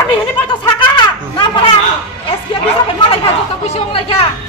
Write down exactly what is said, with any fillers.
Kami ini foto saka. Nah, pada S G bisa kemana lagi? Jatuh kusung lagi.